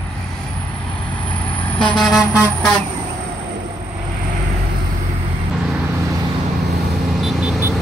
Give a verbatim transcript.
(no speech)